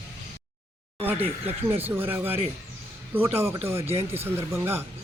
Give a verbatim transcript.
వాటి లక్ష్మీ నరసింహారావు గారి నూట ఒకటవ జయంతి సందర్భంగా